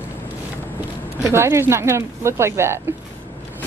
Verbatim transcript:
The glider's not going to look like that.